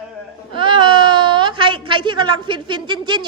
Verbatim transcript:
เออใครใครที่กำลังฟินฟินจิ้นจิ้น